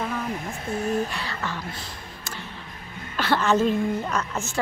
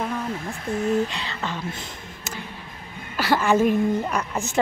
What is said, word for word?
Namaste. Um, Halloween. Uh, I just